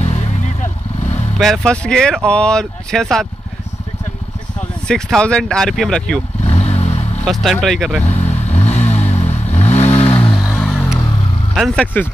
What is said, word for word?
First gear और छः सात six thousand R P M रखी हो। फर्स्ट टाइम ट्राई कर रहे हैं, अनसक्सेसफुल।